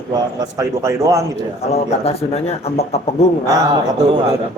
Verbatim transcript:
dua, sekali dua kali doang gitu ya. Kalau kata Sundanya ambak kapegung. Ah, ambak kapegung.